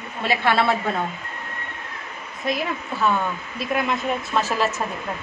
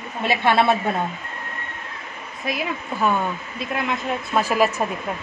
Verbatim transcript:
बोले खाना मत बनाओ। सही है ना? हाँ दिख रहा है माशाल्लाह, अच्छा माशाल्लाह अच्छा दिख रहा है।